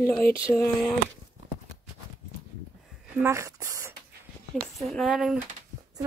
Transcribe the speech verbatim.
Leute, naja. Macht nichts. Naja, dann